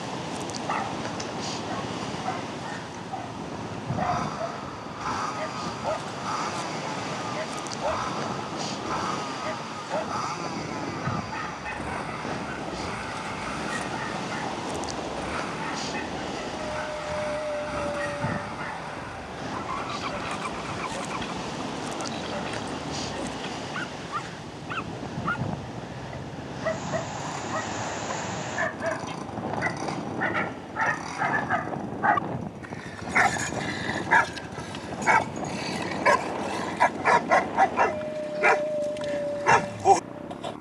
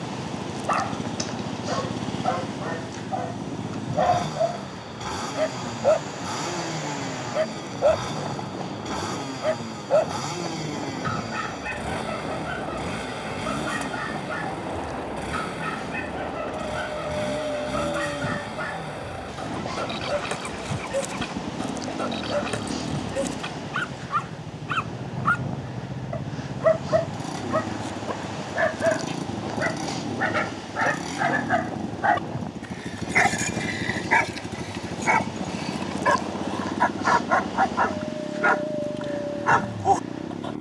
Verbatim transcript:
(no speech)